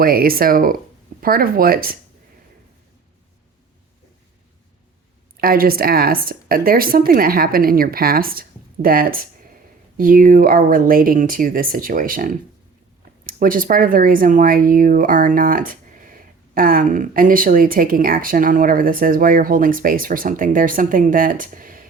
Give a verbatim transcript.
way. So part of what I just asked, there's something that happened in your past that you are relating to this situation, which is part of the reason why you are not um, initially taking action on whatever this is, why you're holding space for something. There's something that